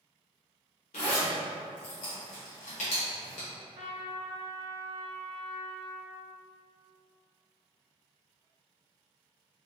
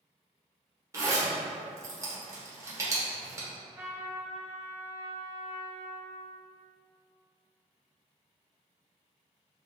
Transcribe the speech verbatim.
(no speech)